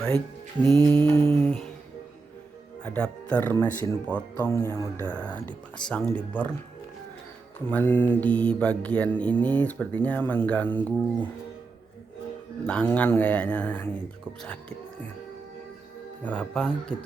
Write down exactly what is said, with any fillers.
Baik, ini adapter mesin potong yang udah dipasang di bor. Cuman di bagian ini sepertinya mengganggu tangan kayaknya, ini cukup sakit. Kenapa? Kita